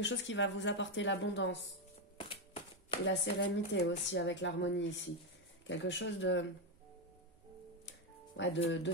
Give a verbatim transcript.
Quelque chose qui va vous apporter l'abondance et la sérénité aussi avec l'harmonie ici. Quelque chose de, ouais, de, de